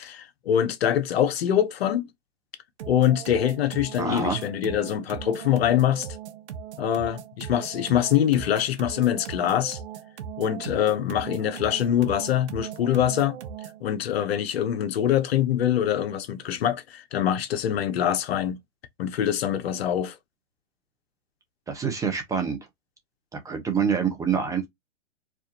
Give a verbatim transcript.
Und da gibt's auch Sirup von und der hält natürlich dann ewig, Aha. wenn du dir da so 'n paar Tropfen reinmachst. Äh, ich mache es ich mache es nie in die Flasche, ich mache es immer ins Glas und, äh, mache in der Flasche nur Wasser, nur Sprudelwasser. Und, äh, wenn ich irgend 'n Soda trinken will oder irgendwas mit Geschmack, dann mache ich das in mein Glas rein und fülle das dann mit Wasser auf. Das ist ja spannend. Da könnte man ja im Grunde ein